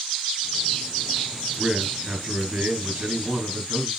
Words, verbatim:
Rest after a day in which any one of the ghosts